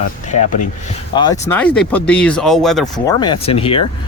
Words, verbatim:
happening. Uh, it's nice they put these all-weather floor mats in here.